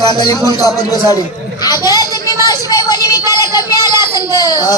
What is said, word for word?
पण कापत बसाडी. अगं तुम्ही मावशी बाई बोली विकायला कमी आला असेल ग.